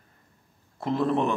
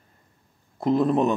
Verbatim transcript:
kullanım alanı